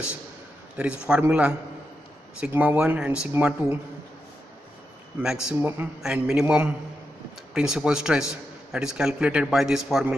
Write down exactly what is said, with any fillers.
there is formula sigma one and sigma two, maximum and minimum principal stress, that is calculated by this formula.